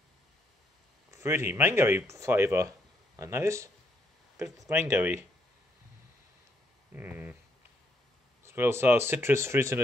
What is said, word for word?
Fruity, mango-y flavour. I notice. Bit mango-y. Hmm. As well as citrus fruit in a